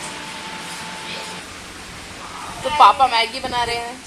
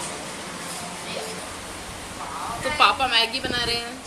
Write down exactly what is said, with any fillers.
तो पापा मैगी बना रहे हैं,